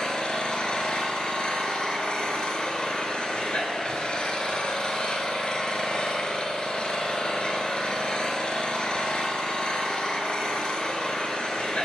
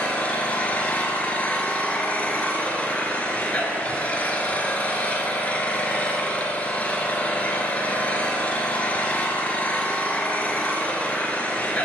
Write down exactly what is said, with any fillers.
(no speech)